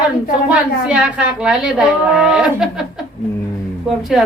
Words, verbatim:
สมพันธ์เสียคักหลายเลยได้หลายความเชื่อ